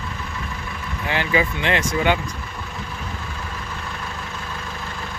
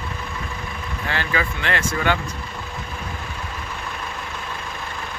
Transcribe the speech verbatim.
and go from there, see what happens.